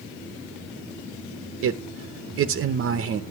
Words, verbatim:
It, it's in my hand.